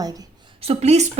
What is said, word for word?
आएगी. So please